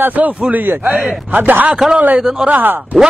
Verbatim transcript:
soo fuliyay hadda ha kala leedan oraha